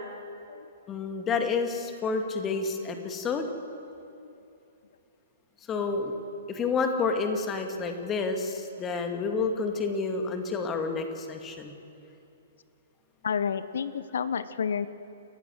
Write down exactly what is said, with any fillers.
Mm, that is for today's episode. So, if you want more insights like this, then we will continue until our next session. All right. Thank you so much for your